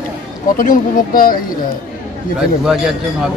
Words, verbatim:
কতজন উপভোক্তা এই প্রায় দু হাজার জন হবে।